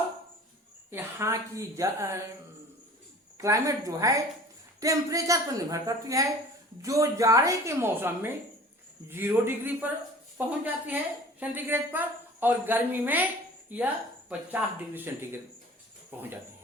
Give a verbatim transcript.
यहाँ की क्लाइमेट जो है टेम्परेचर पर निर्भर करती है, जो जाड़े के मौसम में जीरो डिग्री पर पहुंच जाती है सेंटीग्रेड पर, और गर्मी में यह पचास डिग्री सेंटीग्रेड पहुंच जाती है।